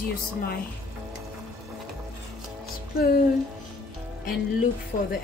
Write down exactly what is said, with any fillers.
use my spoon and look for the